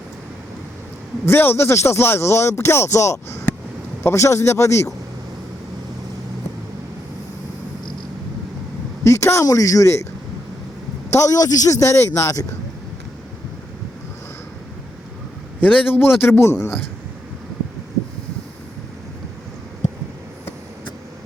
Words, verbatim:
Vėl visas šitas laisvas, o pakelt, o paprasčiausiai nepavyko. Į kamuolį žiūrėk. Tau jos iš vis nereik, nafik. Ir reikia būna tribūnų, nafik.